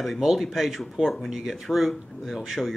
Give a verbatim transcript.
A multi-page report when you get through. It'll show your